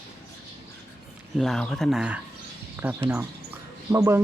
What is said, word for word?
ลาวพัฒนาครับพี่น้องมาเบิ่ง